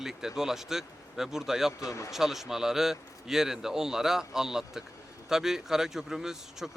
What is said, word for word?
Birlikte dolaştık ve burada yaptığımız çalışmaları yerinde onlara anlattık. Tabii Karaköprümüz çok